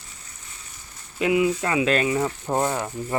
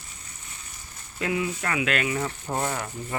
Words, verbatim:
เป็นก้านแดงนะครับเพราะว่าเรา